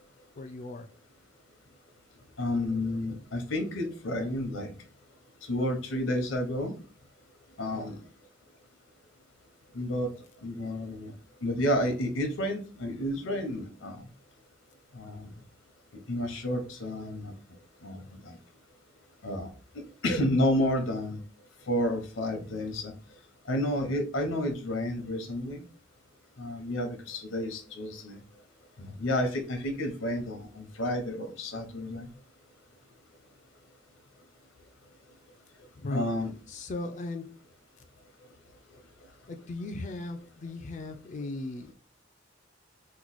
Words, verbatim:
where you are? Um, I think it rained like two or three days ago. Um, but but, but yeah, I, it, it rained. It rained uh, uh, in a short time, uh, like uh, no more than four or five days. Uh, I know it. I know it rained recently. Um, yeah, because today is Tuesday. Yeah, I think I think it rained on, on Friday or Saturday. Right. Um, So, and like, do you have do you have a